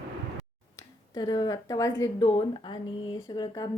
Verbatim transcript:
तर आत्ता वाजले दोन आणि सगळं काम